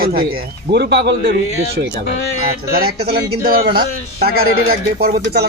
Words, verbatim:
গরু পাগলদের উদ্দেশ্য এটা। আচ্ছা, যারা একটা চালান কিনতে পারবে না টাকা রেডি রাখবে, পরবর্তী চালান